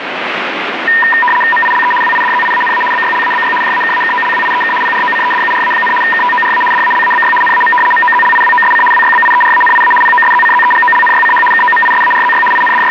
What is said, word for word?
(no speech)